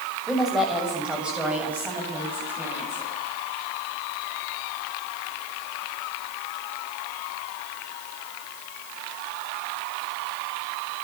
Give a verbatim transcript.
We must let Edison tell the story of some of Nate's experience.